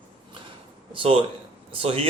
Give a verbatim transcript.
So, so here